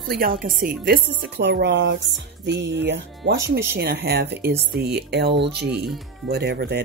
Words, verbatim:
Hopefully y'all can see, this is the Clorox. The washing machine I have is the L G, whatever that